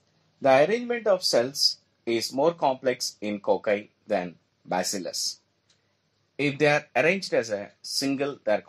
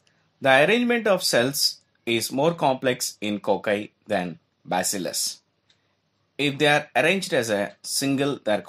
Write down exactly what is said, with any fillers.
The arrangement of cells is more complex in cocci than bacillus. If they are arranged as a single, they are